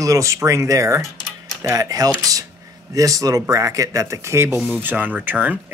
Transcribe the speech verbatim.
little spring there that helps this little bracket that the cable moves on return.